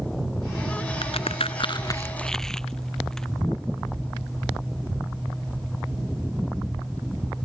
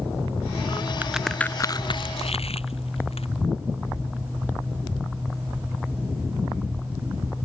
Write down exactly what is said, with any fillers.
(no speech)